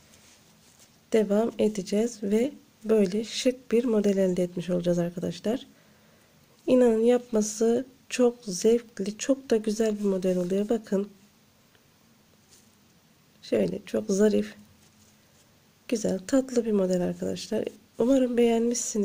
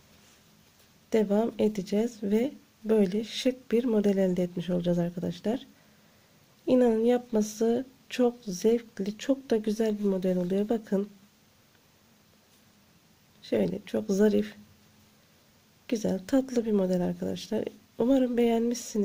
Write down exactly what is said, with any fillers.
devam edeceğiz ve böyle şık bir model elde etmiş olacağız arkadaşlar. İnanın yapması çok zevkli, çok da güzel bir model oluyor. Bakın. Şöyle çok zarif, güzel, tatlı bir model arkadaşlar. Umarım beğenmişsiniz.